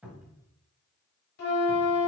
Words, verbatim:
(no speech)